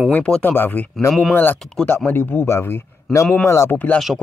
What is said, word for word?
Ou important pas vrai. Dans moment là tout côté a demandé pour pas vrai. Dans moment la population